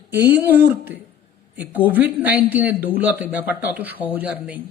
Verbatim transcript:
এই মুহূর্তে এই কোভিড নাইন্টিনের দৌলতে ব্যাপারটা অত সহজ আর নেই।